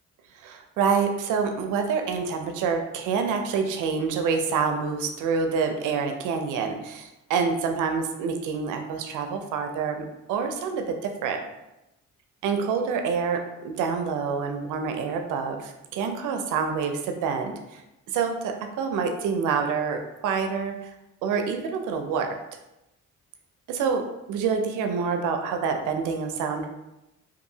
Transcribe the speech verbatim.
Right. So weather and temperature can actually change the way sound moves through the air in a canyon, and sometimes making echoes travel farther or sound a bit different. And colder air down low and warmer air above can cause sound waves to bend, so the echo might seem louder, quieter, or even a little warped. So, would you like to hear more about how that bending of sound